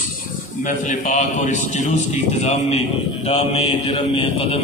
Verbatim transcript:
महफिल पाक और इस जुलूस के इंतज़ाम में दामे जरम में कदम